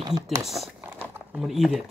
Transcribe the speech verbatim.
eat this. I'm gonna eat it.